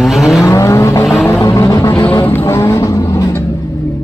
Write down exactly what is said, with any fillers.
(no speech)